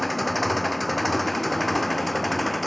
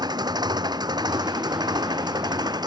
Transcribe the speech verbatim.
(no speech)